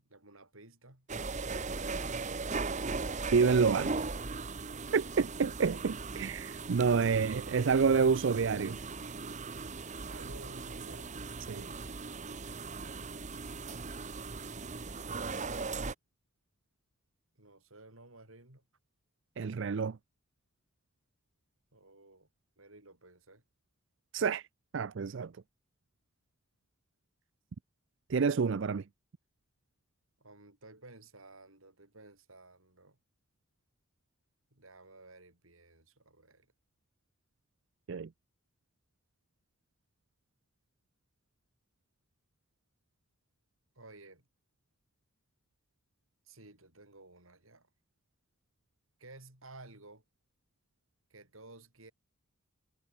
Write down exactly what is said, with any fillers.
Dame una pista. Vive en lo alto. No, eh, es algo de uso diario. Sí. No sé, no me rindo. El reloj. Oh, mira, y lo pensé. Sí. Ah, pues exacto. Tienes una para mí. Um, estoy pensando, estoy pensando. Déjame ver y pienso, a ver. Ok. Oye, sí, te tengo una ya. ¿Qué es algo que todos quieren?